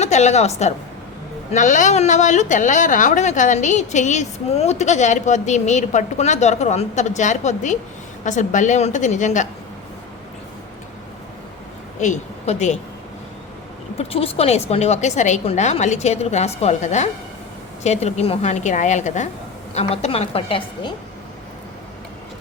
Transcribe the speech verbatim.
తెల్లగా వస్తారు. నల్లగా ఉన్నవాళ్ళు తెల్లగా రావడమే కాదండి, చెయ్యి స్మూత్గా జారిపోద్ది, మీరు పట్టుకున్నా దొరకరు, అంత జారిపోద్ది. అసలు భలే ఉంటుంది నిజంగా. ఏయ్ కొద్దిగా ఇప్పుడు చూసుకొని వేసుకోండి, ఒకేసారి వేయకుండా. మళ్ళీ చేతులకు రాసుకోవాలి కదా, చేతులకి మొహానికి రాయాలి కదా, ఆ మొత్తం మనకు పట్టేస్తుంది.